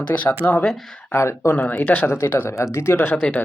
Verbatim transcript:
থেকে সাত নেওয়া হবে আর ও না না এটার সাথে তো এটা যাবে আর দ্বিতীয়টার সাথে এটা